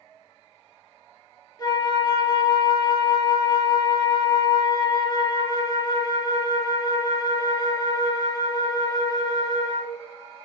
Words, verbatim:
(no speech)